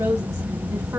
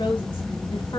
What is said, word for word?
Roses.